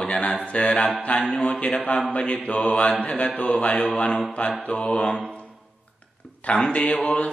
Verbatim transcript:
ජනස්ස රත්ත්‍ඤ්ඤෝ චිරපබ්බජිතෝ අද්ධගතෝ වයෝ අනුප්පත්තෝ තං දේවෝ